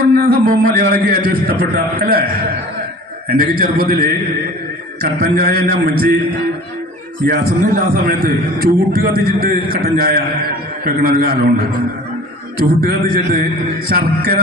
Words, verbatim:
സംഭവം മലയാളിക്ക് ഏറ്റവും ഇഷ്ടപ്പെട്ട അല്ലേ? എൻ്റെയൊക്കെ ചെറുപ്പത്തില് കട്ടൻ ചായ എൻ്റെ അമ്മച്ചി ഗ്യാസൊന്നും ഇല്ലാത്ത സമയത്ത് ചൂട്ട് കത്തിച്ചിട്ട് കട്ടൻ ചായ വെക്കണ ഒരു കാലമുണ്ട്. ചൂട്ട് കത്തിച്ചിട്ട് ശർക്കര